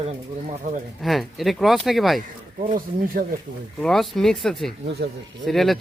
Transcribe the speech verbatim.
হ্যাঁ, এটা ক্রস নাকি ভাই? ক্রস মিক্স আছে, ক্রস মিক্স আছে সিরিয়ালের